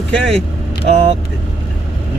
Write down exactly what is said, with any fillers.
Okay. Uh,